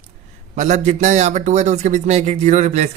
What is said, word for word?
मतलब जितना यहाँ पर टू है तो उसके बीच में एक एक जीरो रिप्लेस